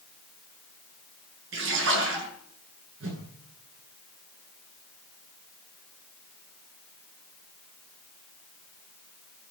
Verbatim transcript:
(no speech)